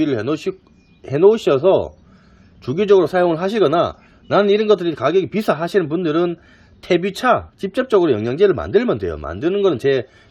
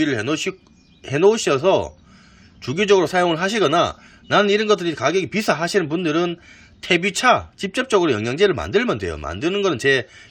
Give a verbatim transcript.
해놓으시, 해놓으셔서 주기적으로 사용을 하시거나 나는 이런 것들이 가격이 비싸 하시는 분들은 퇴비차 직접적으로 영양제를 만들면 돼요. 만드는 거는 제